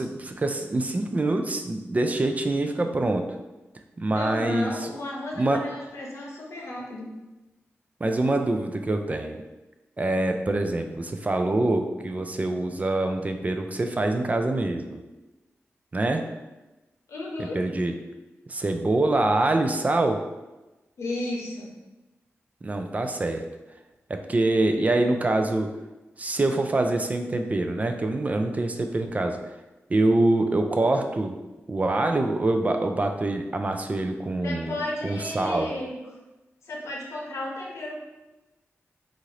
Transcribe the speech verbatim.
fica em cinco minutos desse jeitinho e fica pronto. Mas Aham, o arroz na uma, panela de pressão é super rápido. mas uma dúvida que eu tenho é, por exemplo, você falou que você usa um tempero que você faz em casa mesmo, né? Uhum. Tempero de cebola, alho e sal? Isso. Não, tá certo. É porque, e aí no caso, se eu for fazer sem tempero, né? Que eu não, eu não tenho esse tempero em casa. Eu, eu corto o alho ou eu, ba- eu bato ele, amasso ele Você com, com sal? pode, você pode comprar o tempero.